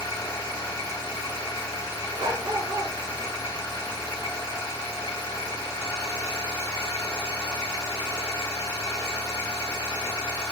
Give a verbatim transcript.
(no speech)